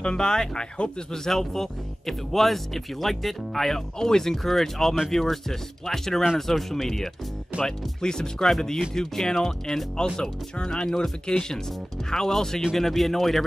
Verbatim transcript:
stopping by. I hope this was helpful. If it was, if you liked it, I always encourage all my viewers to splash it around on social media. But please subscribe to the YouTube channel and also turn on notifications. How else are you going to be annoyed every